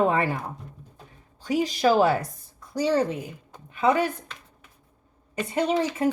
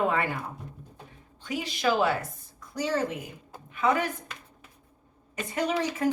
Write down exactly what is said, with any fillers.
Oh, I know. Please show us clearly. How does, is Hillary confused?